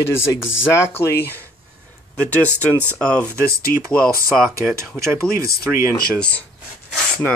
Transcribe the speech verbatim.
It is exactly the distance of this deep well socket, which I believe is three inches. No.